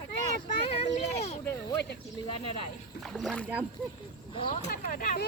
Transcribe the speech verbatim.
เรือโอ้ยจะขี่เรืออะไรมันดำบ่ขันดำ